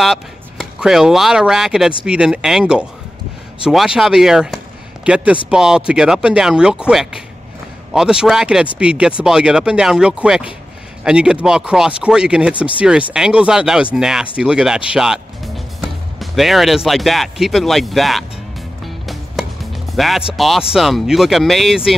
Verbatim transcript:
up, create a lot of racket head speed and angle. So watch Javier get this ball to get up and down real quick. All this racket head speed gets the ball to get up and down real quick, and you get the ball cross court. You can hit some serious angles on it. That was nasty. Look at that shot. There it is, like that. Keep it like that. That's awesome. You look amazing.